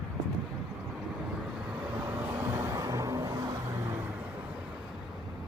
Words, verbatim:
(no speech)